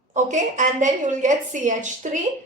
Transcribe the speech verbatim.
Okay, and then you will get C H three